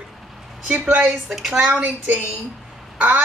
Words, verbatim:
She plays the clowning team. I